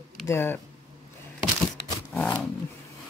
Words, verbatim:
the um,